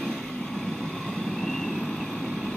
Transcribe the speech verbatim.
(no speech)